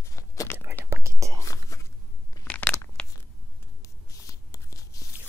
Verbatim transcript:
böyle paketi.